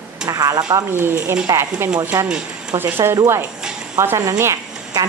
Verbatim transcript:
นะคะแล้วก็มี เอ็ม แปด ที่เป็น motion processor ด้วยเพราะฉะนั้นเนี่ยการ